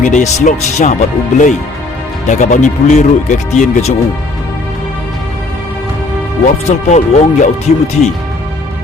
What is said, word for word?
ngedai slok sabat ublei daga bani puliru ke ketien ke jong u wapsal pol wong ya Timothy